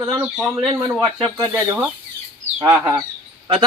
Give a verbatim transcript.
બધાનું ફોર્મ લઈને મને વોટ્સએપ કરી દેજો હો. હા હા